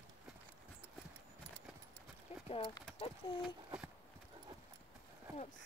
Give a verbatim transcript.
Good girl. Okay. Oops.